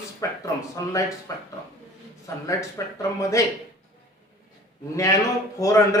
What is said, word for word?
spectrum, sunlight spectrum, sunlight spectrum मध्ये nano four hundred